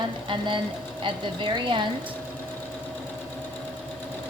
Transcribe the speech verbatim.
And then at the very end,